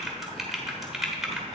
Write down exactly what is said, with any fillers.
(no speech)